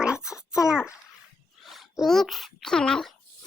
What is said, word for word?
পড়েছে। চলো নেক্সট খেলায়।